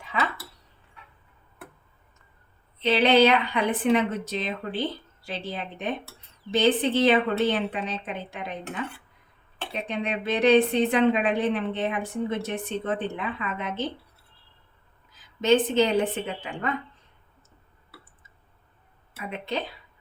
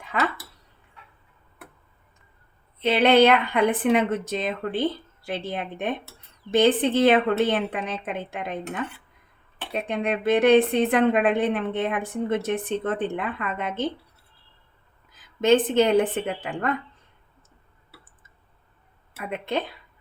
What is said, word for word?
ಎಳೆಯ ಹಲಸಿನ ಗುಜ್ಜೆಯ ಹುಳಿ ರೆಡಿಯಾಗಿದೆ. ಬೇಸಿಗೆಯ ಹುಳಿ ಅಂತಲೇ ಕರೀತಾರೆ ಇದನ್ನ. ಯಾಕೆಂದರೆ ಬೇರೆ ಸೀಸನ್ಗಳಲ್ಲಿ ನಮಗೆ ಹಲಸಿನ ಗುಜ್ಜೆ ಸಿಗೋದಿಲ್ಲ, ಹಾಗಾಗಿ ಬೇಸಿಗೆಯಲ್ಲೇ ಸಿಗತ್ತಲ್ವ, ಅದಕ್ಕೆ